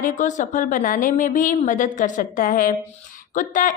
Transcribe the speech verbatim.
कार्य को सफल बनाने में भी मदद कर सकता है। कुत्ता